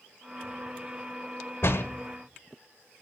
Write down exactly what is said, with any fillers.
(no speech)